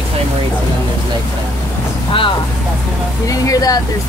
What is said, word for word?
Time rates and then there's nighttime. Ah, you didn't hear that? There's